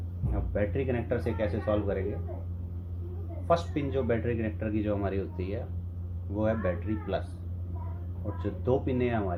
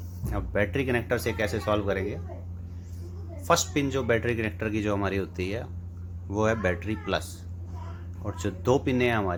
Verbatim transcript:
अब battery connector से कैसे सॉल्व करेंगे। फर्स्ट पिन जो बैटरी कनेक्टर की जो हमारी होती है वो है बैटरी प्लस, और जो दो पिन है हमारी